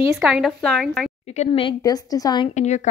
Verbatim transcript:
these kind of plants. You can make this design in your